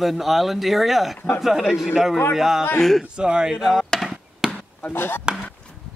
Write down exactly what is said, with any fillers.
An island area. I don't actually know where we are. Sorry. Uh, I missed